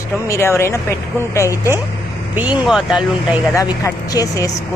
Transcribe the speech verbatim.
ఇష్టం. మీరు ఎవరైనా పెట్టుకుంటే అయితే బియ్యం గోతాలు ఉంటాయి కదా, అవి కట్ చేసి వేసుకో